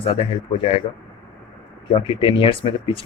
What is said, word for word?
ज़्यादा हेल्प हो जाएगा, क्योंकि टेन ईयर्स में तो पिछले